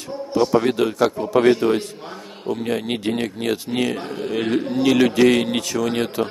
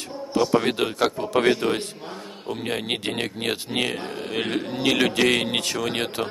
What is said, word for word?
проповедовать, как проповедовать. У меня ни денег нет, ни, ни людей, ничего нету.